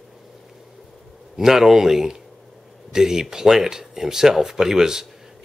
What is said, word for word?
not only did he plant himself, but he was